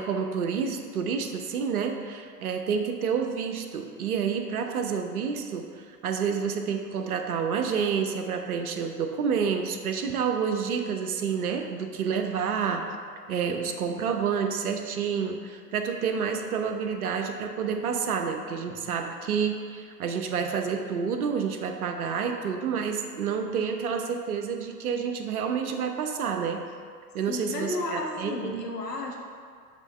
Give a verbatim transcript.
como turista, turista assim, né? É, tem que ter o visto. E aí, para fazer o visto, às vezes você tem que contratar uma agência para preencher os documentos, para te dar algumas dicas assim, né? Do que levar, é, os comprovantes certinho, para tu ter mais probabilidade para poder passar, né? Porque a gente sabe que a gente vai fazer tudo, a gente vai pagar e tudo, mas não tem aquela certeza de que a gente realmente vai passar, né? Eu não sei se você já tem. Eu acho